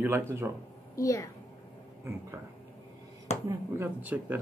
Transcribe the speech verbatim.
You like to draw? Yeah. Okay. Yeah, we got to check that out.